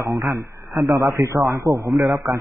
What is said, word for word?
ของท่านท่านต้องรับผิดชอบให้พวกผมได้รับการ